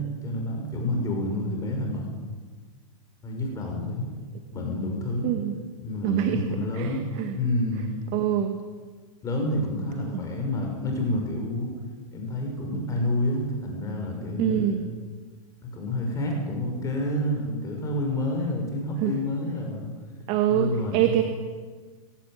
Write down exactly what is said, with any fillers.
cho nên là Dũng mặc dù là người bé là hơi nhức đầu, một bệnh đủ thứ. Ừ. Mà okay. Nó lớn. Ừ. Ừ. Lớn thì cũng khá là khỏe, mà nói chung là kiểu em thấy cũng ai nuôi á, thành ra là kiểu ừ. nó cũng hơi khác, cũng ok, kiểu thói quen mới rồi chứ không quen mới rồi. Ừ, ê cái